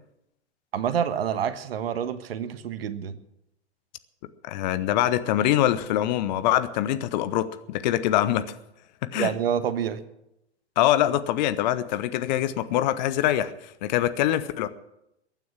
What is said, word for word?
عامة انا العكس تماما، الرياضة بتخليني كسول جدا. آه، ده بعد التمرين ولا في العموم؟ ما هو بعد التمرين انت هتبقى بروت ده كده كده عامة. يعني ده طبيعي. اه لا، ده الطبيعي، انت بعد التمرين كده كده جسمك مرهق عايز يريح. انا كده بتكلم في العموم.